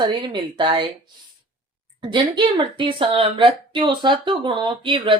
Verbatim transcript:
शरीर मिलता है, जिनकी मृत्यु मृत्यु सत्व गुणों की वृद्धि